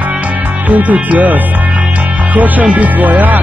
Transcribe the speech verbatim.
into tears. Caution this voyage.